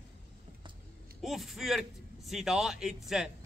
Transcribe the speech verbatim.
aufgeführt sind da jetzt